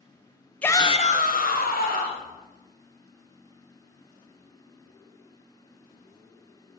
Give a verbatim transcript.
(no speech)